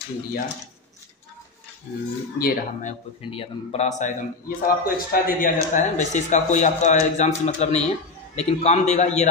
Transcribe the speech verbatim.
India, ये रहा map of India, एकदम बड़ा सा एकदम। ये सब आपको एक्स्ट्रा दे दिया जाता है, वैसे इसका कोई आपका एग्जाम से मतलब नहीं है, लेकिन काम देगा। ये